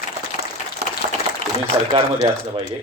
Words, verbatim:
तुम्ही सरकारमध्ये असलं पाहिजे.